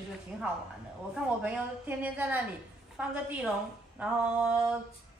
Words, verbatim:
觉得挺好玩的。我看我朋友天天在那里放个地笼，然后